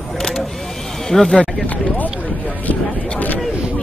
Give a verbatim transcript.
Real good.